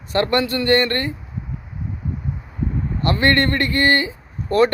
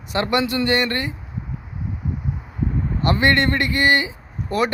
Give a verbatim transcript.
సర్పంచ్ని చేయండి. అవ్విడివిడికి ఓటు